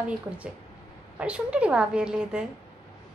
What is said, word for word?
വാവിയെക്കുറിച്ച്. പക്ഷെ ഉണ്ടടി വാവിയല്ലേ ഇത്?